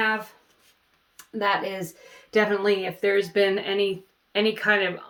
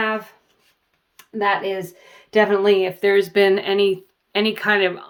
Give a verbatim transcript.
have. That is definitely, if there's been any any kind of